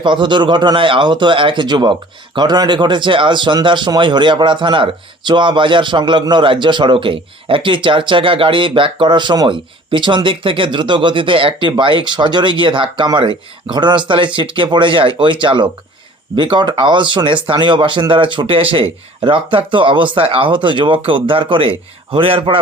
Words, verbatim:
পথ দুর্ঘটনায় আহত এক যুবক। ঘটনাটি ঘটেছে আজ সন্ধ্যার সময় হরিয়াপাড়া থানার চোয়া বাজার সংলগ্ন রাজ্য সড়কে। একটি চার চাকা গাড়ি ব্যাক করার সময় পিছন দিক থেকে দ্রুত গতিতে একটি বাইক সজোরে গিয়ে ধাক্কা মারে। ঘটনাস্থলে ছিটকে পড়ে যায় ওই চালক। বিকট আওয়াজ শুনে স্থানীয় বাসিন্দারা ছুটে এসে রক্তাক্ত অবস্থায় আহত যুবককে উদ্ধার করে হরিয়ারপাড়া